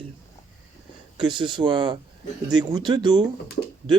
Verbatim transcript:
Que ce soit des gouttes d'eau, de